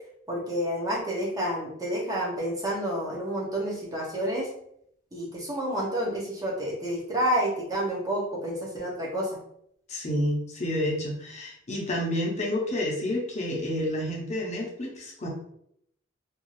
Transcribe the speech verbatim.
porque además te dejan, te dejan pensando en un montón de situaciones y te suma un montón, qué sé yo, te, te distrae, te cambia un poco, pensás en otra cosa. Sí, sí, de hecho. Y también tengo que decir que, eh, la gente de Netflix,